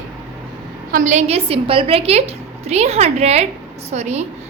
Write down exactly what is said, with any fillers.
हम लेंगे simple bracket three hundred sorry